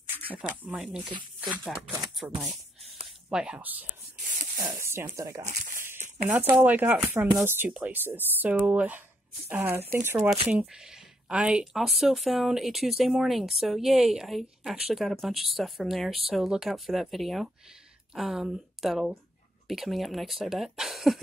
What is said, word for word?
I thought might make a good backdrop for my lighthouse uh, stamp that I got. And that's all I got from those two places. So uh, thanks for watching. I also found a Tuesday morning, so yay, I actually got a bunch of stuff from there, so look out for that video. Um, that'll be coming up next, I bet.